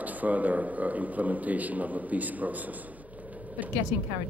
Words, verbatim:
further uh, implementation of a peace process. But getting Karadzic